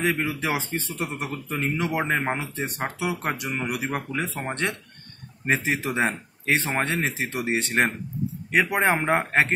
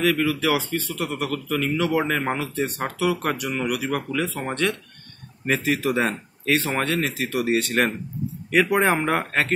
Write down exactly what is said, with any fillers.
এর বিরুদ্ধে অস্পৃশ্যতা তথাকথিত নিম্নবর্ণের মানুষদের স্বার্থ রক্ষার জন্য জ্যোতিবা ফুলে সমাজের নেতৃত্ব দেন, এই সমাজের নেতৃত্ব দিয়েছিলেন। এরপরে আমরা একই